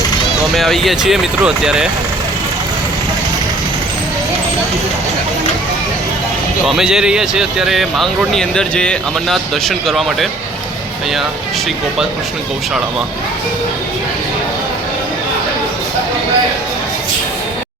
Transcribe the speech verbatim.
તો અમે આવી ગયા છીએ મિત્રો અત્યારે. તો અમે જઈ રહ્યા છીએ અત્યારે માંગ રોડની અંદર જે અમરનાથ દર્શન કરવા માટે, અહીંયા શ્રી ગોપાલ કૃષ્ણ ગૌશાળામાં.